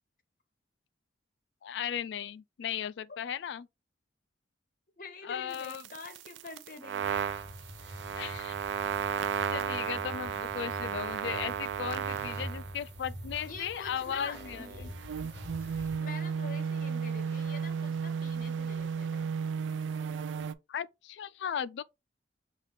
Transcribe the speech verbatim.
अरे नहीं, नहीं हो सकता है ना। नहीं नहीं नहीं, अ, कान के फंदे नहीं। अच्छा ठीक है, तो मैं क्वेश्चन दो मुझे, ऐसी कौन सी चीज है जिसके फटने ये से कुछ ना, आवाज नहीं आती। मैं ना थोड़ी सी हिंट दे देती हूँ, ये ना कुछ ना पीने से रिलेटेड है। अच्छा, दुख।